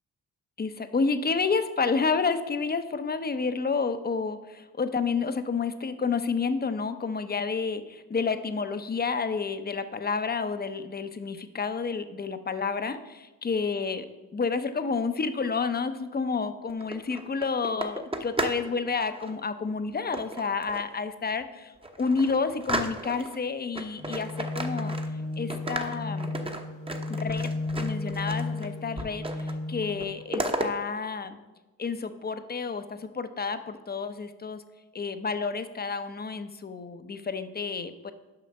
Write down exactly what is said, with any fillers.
Esa oye, qué bellas palabras, qué bellas forma de verlo, o o también, o sea, como este conocimiento, ¿no? Como ya de de la etimología de de la palabra o del del significado del de la palabra, que vuelve a ser como un círculo, ¿no? Es como como el círculo que otra vez vuelve a como a comunidad, o sea, a a estar unidos y comunicarse y y hacer como esta red que mencionabas, o sea, esta red que está en soporte o está soportada por todos estos, eh, valores, cada uno en su diferente, pue